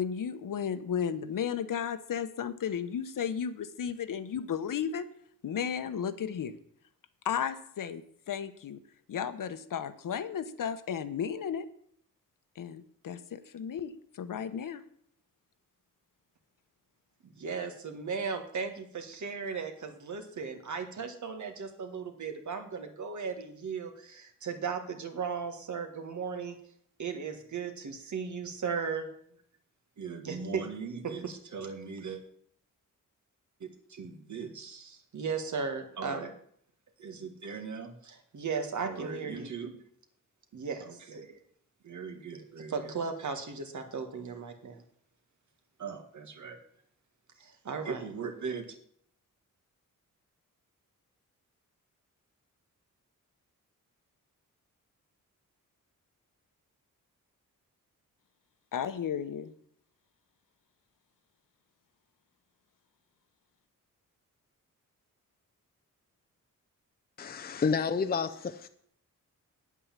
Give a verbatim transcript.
When you when when the man of God says something and you say you receive it and you believe it, man, look at here. I say thank you. Y'all better start claiming stuff and meaning it. And that's it for me for right now. Yes, ma'am. Thank you for sharing that. Because listen, I touched on that just a little bit, but I'm going to go ahead and yield to Doctor Jerome, sir. Good morning. It is good to see you, sir. Yeah, good morning. It's telling me that it's to this. Yes, sir. All um, right. Is it there now? Yes, I can hear you. YouTube? Yes. Okay. Very good. Very For good. Clubhouse, you just have to open your mic now. Oh, that's right. All right. It will work there too. I hear you. No, we lost.